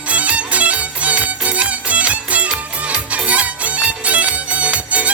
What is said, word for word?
(no speech)